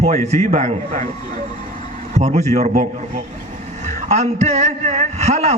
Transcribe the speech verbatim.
poesi bang formusi yorbong ante hala